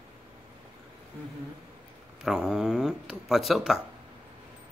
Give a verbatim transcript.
Uhum. Pronto, pode soltar.